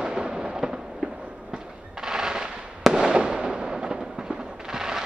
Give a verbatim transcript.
(no speech)